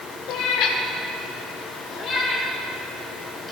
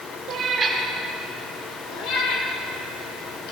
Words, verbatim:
(no speech)